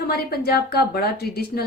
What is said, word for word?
हमारे पंजाब का बड़ा ट्रेडिशनल